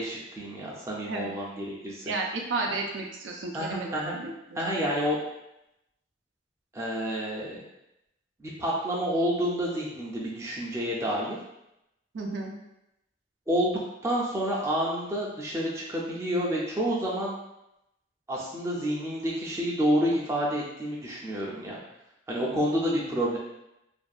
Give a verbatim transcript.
şıkkıyım ya, samimi Evet. olmam gerekirse. Yani ifade etmek istiyorsun He he, he he. kelime He he, yani o eee, bir patlama olduğunda zihnimde bir düşünceye dair Hı hı. olduktan sonra anında dışarı çıkabiliyor ve çoğu zaman aslında zihnimdeki şeyi doğru ifade ettiğimi düşünüyorum ya. Hani o konuda da bir problem